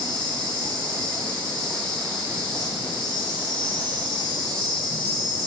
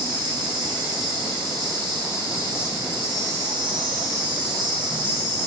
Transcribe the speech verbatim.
(no speech)